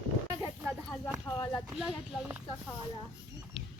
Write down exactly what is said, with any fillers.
घेतला दहाचा खावाला, तुला घेतला वीसचा खावाला.